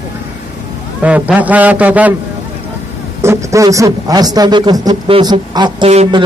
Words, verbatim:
Baqay Atadan Kut bolsun, Arslanbekov kut bolsun, Akkoyun